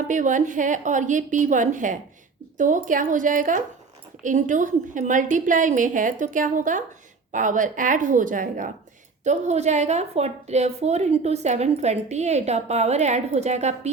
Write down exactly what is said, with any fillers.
पे वन है और ये पी वन है, तो क्या हो जाएगा, इंटू मल्टीप्लाई में है तो क्या होगा, पावर ऐड हो जाएगा, तो हो जाएगा four into seven twenty eight और पावर ऐड हो जाएगा पी